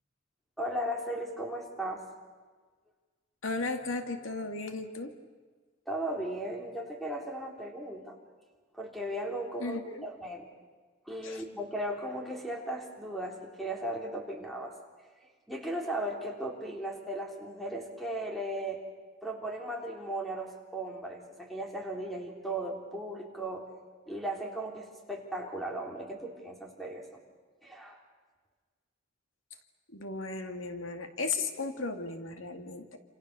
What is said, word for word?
Hola, Aracelis, ¿cómo estás? Hola Katy, ¿todo bien? ¿Y tú? ¿Todo bien? Yo te quería hacer una pregunta, porque vi algo como en Ujú. internet y me creó como que ciertas dudas y quería saber qué tú opinabas. Yo quiero saber qué tú opinas de las mujeres que le proponen matrimonio a los hombres, o sea, que ellas se arrodillan y todo en público y le hacen como que ese espectáculo al hombre. ¿Qué tú piensas de eso? Bueno, mi hermana, ese es un problema realmente.